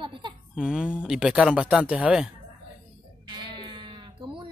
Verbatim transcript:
A pescar. Mm, y pescaron bastantes, a ver.